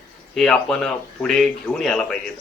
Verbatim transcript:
हे आपण पुढे घेऊन यायला पाहिजेत